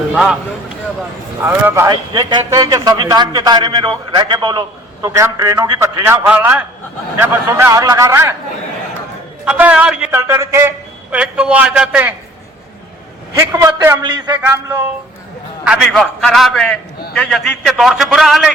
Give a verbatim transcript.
भाई ये कहते हैं कि संविधान के दायरे में रह के बोलो, तो क्या हम ट्रेनों की पटरियां उखाड़ रहे हैं या बसों में आग लगा रहे हैं? अबे यार ये डर डर के एक तो वो आ जाते हैं, हिकमत अमली से काम लो, अभी वक्त खराब है, ये यजीद के दौर से बुरा हाल है।